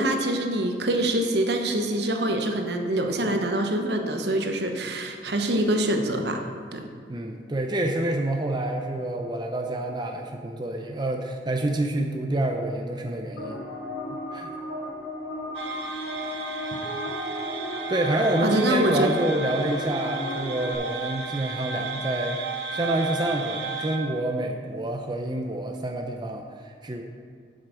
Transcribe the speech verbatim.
它其实你可以实习，但实习之后也是很难留下来拿到身份的，所以就是还是一个选择吧。对，嗯，对，这也是为什么后来这个我来到加拿大来去工作的一个呃，来去继续读第二个研究生的原因。对，反正我们今天主要就聊了一下这个我们基本上两在相当于是三个国家，中国、美国和英国三个地方是